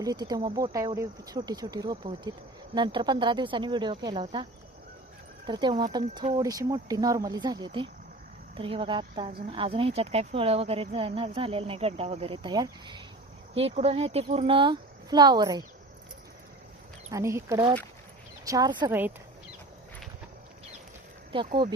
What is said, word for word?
होती तेव्हा बोटा एवढी छोटी छोटी रोपं होती. नंतर पंधरा दिवसांनी व्हिडिओ केला होता तर तेव्हा पण थोडीशी मोठी नॉर्मली झाली होती. तर हे बघा आत्ता अजून अजून ह्याच्यात काय फळं वगैरे झालेलं नाही, गड्डा वगैरे तयार. हे इकडून आहे ते पूर्ण फ्लावर आहे आणि इकडं चार सगळे आहेत त्या कोबी.